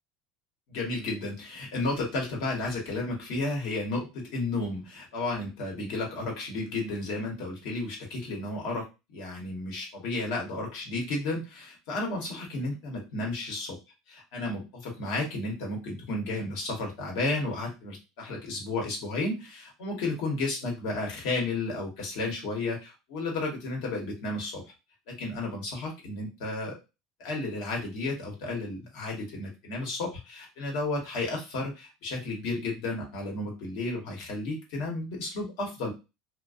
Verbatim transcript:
جميل جدًا. النقطة التالتة بقى اللي عايز أكلّمك فيها هي نقطة النوم. طبعًا أنت بييجي لك أرق شديد جدًا زي ما أنت قُلت لي واشتكيت لي إن هو أرق يعني مش طبيعي، لأ ده أرق شديد جدًا، فأنا بانصحك إن أنت ما تنامش الصبح. أنا متّفق معاك إن أنت ممكن تكون جاي من السفر تعبان وقعدت مرتاح لك أسبوع، أسبوعين، وممكن يكون جسمك بقى خامل أو كسلان شوية ولدرجة إن أنت بقيت بتنام الصبح. لكن أنا بانصحك إن أنت تقلل العادة ديّة أو تقلل عادة إنك تنام الصبح، لإن دوّة هيأثّر بشكل كبير جدًا على نومك بالليل، وهيخلّيك تنام بأسلوب أفضل.